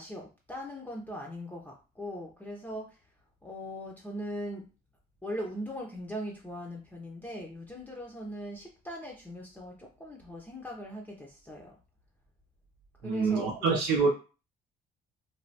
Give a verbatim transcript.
맛이 없다는 건 또 아닌 것 같고, 그래서 어 저는 원래 운동을 굉장히 좋아하는 편인데 요즘 들어서는 식단의 중요성을 조금 더 생각을 하게 됐어요. 음, 그래서 어떤 식으로